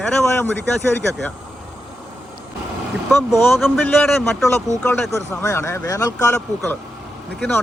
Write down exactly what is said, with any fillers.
നേരെ പോയ മുരിക്കാശ്ശേരിക്കൊക്കെയാണ്. ഇപ്പം ബോഗൺവില്ലയുടെ മറ്റുള്ള പൂക്കളുടെ ഒക്കെ ഒരു സമയമാണ്, വേനൽക്കാല പൂക്കൾ നിൽക്കുന്ന